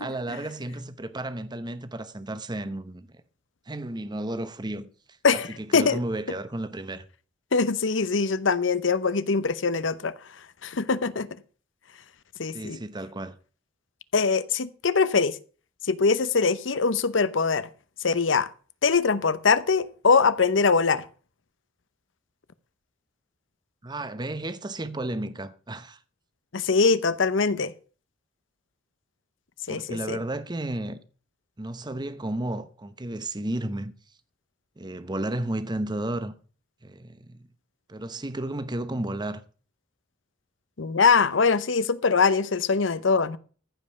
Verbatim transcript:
a la larga siempre se prepara mentalmente para sentarse en un, en un inodoro frío. Así que creo que me voy a quedar con la primera. Sí, sí, yo también, te da un poquito de impresión el otro. Sí, Sí, sí, sí. tal cual. Eh, si- ¿qué preferís? Si pudieses elegir un superpoder, ¿sería teletransportarte o aprender a volar? Ah, ¿ves? Esta sí es polémica. Sí, totalmente. Sí, Porque sí, la sí. verdad que no sabría cómo, con qué decidirme. Eh, volar es muy tentador, eh, pero sí, creo que me quedo con volar. Ya, bueno, sí, súper válido, es el sueño de todos, ¿no?